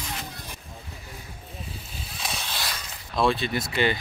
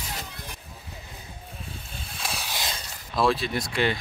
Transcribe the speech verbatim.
Ahojte, dneska je